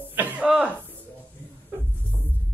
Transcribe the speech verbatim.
Oh.